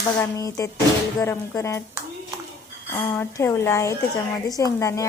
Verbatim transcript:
बघा मी ते तेल गरम करण्यात ठेवलं आहे, त्याच्यामध्ये शेंगदाणे